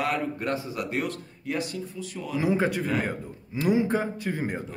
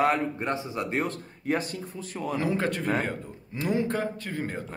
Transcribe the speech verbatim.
Graças a Deus, e é assim que funciona. Nunca tive né? medo, nunca tive medo.